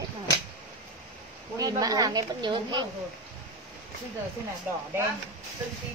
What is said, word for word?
Nhìn mã hàng em vẫn nhớ thế. Bây giờ xem là đỏ đen.